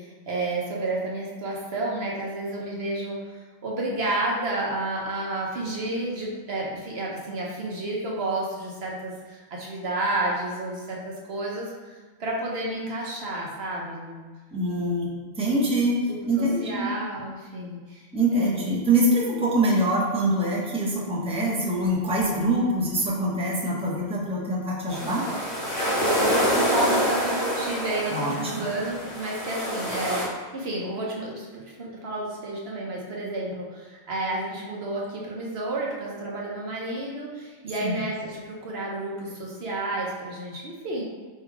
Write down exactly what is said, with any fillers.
eh, sobre essa minha situação, né, que às vezes eu me vejo obrigada a a fingir de eh, fi assim, a fingir que eu gosto de certas atividades ou de certas coisas para poder me encaixar, sabe, num Hum, entendi, num grupo entendi. social, enfim. Eh Entendi. Tu me explica um pouco melhor quando é que isso acontece ou em quais grupos isso acontece na tua vida para eu tentar te ajudar? Foi uma situação que eu tive aí nos últimos Ótimo. anos, mas que assim, eh, enfim, não vou te te falar o desfecho também, mas, por exemplo, eh, a gente mudou aqui para o Missouri por causa do trabalho do meu marido, e aí Sim. nessa de procurar grupos sociais pra gente, enfim,